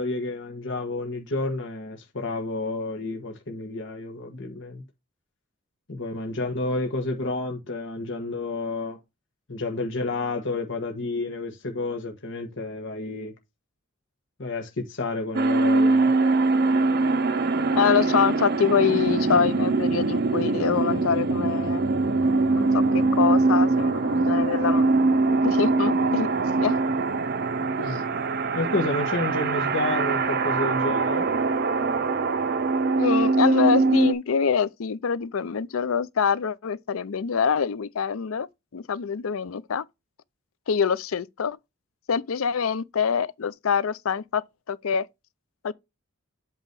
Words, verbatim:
che mangiavo ogni giorno e sforavo di qualche migliaio probabilmente. Poi mangiando le cose pronte, mangiando, mangiando il gelato, le patatine, queste cose, ovviamente vai, vai a schizzare con Eh, lo so, infatti poi ho i miei periodi in cui devo mangiare come non so che cosa, sempre bisogno della dell'immondizia. Ma scusa, non c'è un germosgano o qualcosa del genere? Mm, allora sì, in teoria sì, però tipo il maggior sgarro che sarebbe in generale il weekend, di sabato e domenica, che io l'ho scelto, semplicemente lo sgarro sta nel fatto che